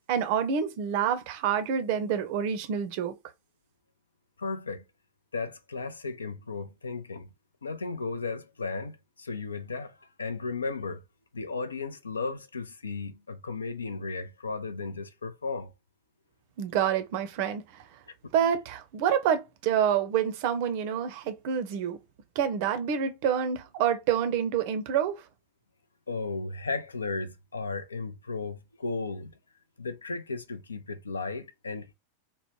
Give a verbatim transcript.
An audience laughed harder than the original joke. Perfect. That's classic improv thinking. Nothing goes as planned, so you adapt. And remember, the audience loves to see a comedian react rather than just perform. Got it, my friend. But what about uh, when someone, you know, heckles you? Can that be returned or turned into improv? Oh, hecklers are improv gold. The trick is to keep it light and